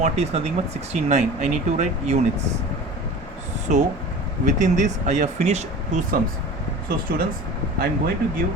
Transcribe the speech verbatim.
What is nothing but sixty-nine. I need to write units. So within this I have finished two sums. So students, I am going to give